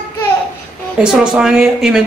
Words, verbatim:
Eso lo saben ellos y me